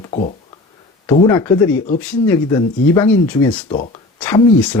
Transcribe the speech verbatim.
없고 더구나 그들이 업신여기던 이방인 중에서도 참이 있을